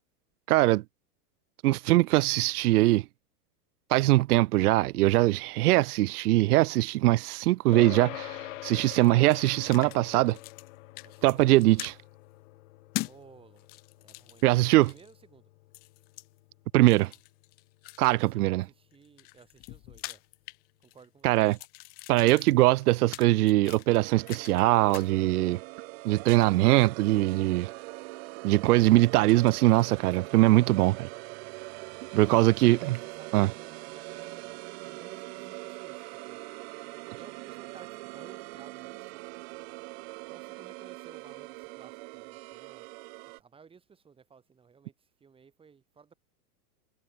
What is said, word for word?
Cara, um filme que eu assisti aí faz um tempo já, e eu já reassisti, reassisti umas cinco vezes já. Assisti sema, reassisti semana passada. Tropa de Elite. Ô, louco. É ruim. Já assistiu? Primeiro ou segundo? O primeiro. Claro que é o primeiro, né? Assisti, eu assisti os dois, é. Concordo com Cara, para eu que gosto dessas coisas de operação especial, de, de treinamento, de, de, de coisa de militarismo assim, nossa, cara, o filme é muito bom, cara. Por causa que. Ah. A maioria das pessoas, né, fala assim, não, realmente esse filme aí foi fora da